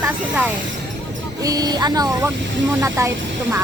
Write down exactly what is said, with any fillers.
taas sila eh. I ano, wag muna tayo tumaas.